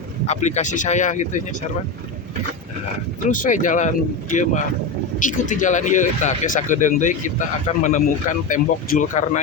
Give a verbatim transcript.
aplikasi saya gitu nya sarwan. Nah, terus saya jalan ieu mah ikuti jalan ieu eta ke sakedeung deui kita akan menemukan tembok Zulkarnain.